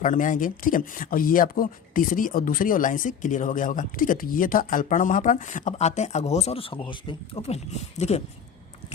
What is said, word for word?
Front में आएंगे, ठीक है। और ये आपको तीसरी और दूसरी और लाइन से क्लियर हो गया होगा, ठीक है। तो ये था अल्पप्राण और महाप्राण। अब आते हैं अघोष और सघोष पे। ओके देखिए